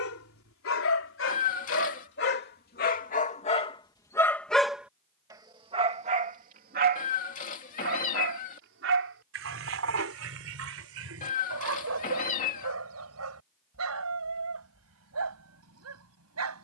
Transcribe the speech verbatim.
(no speech)